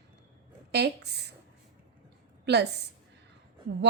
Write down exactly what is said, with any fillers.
x plus